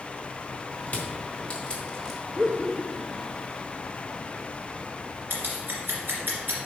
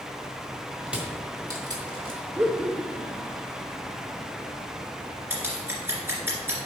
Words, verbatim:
(no speech)